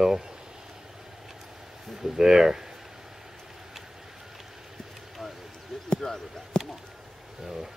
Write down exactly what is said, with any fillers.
There. All right, get your driver back. Come on. Oh.